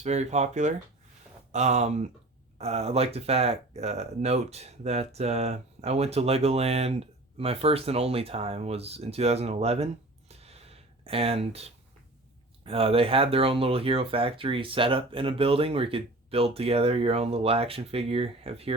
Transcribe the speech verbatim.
It's very popular. Um, uh, I'd like to fact uh, note that uh, I went to Legoland. My first and only time was in two thousand eleven, and uh, they had their own little Hero Factory set up in a building where you could build together your own little action figure of Hero